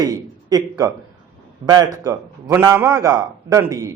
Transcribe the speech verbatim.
ਇੱਕ ਬੈਠਕ ਬਣਾਵਾਂਗਾ ਡੰਡੀ।